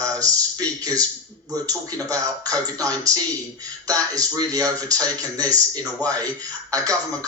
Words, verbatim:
uh, speakers were talking about COVID nineteen, that has really overtaken this in a way. Our government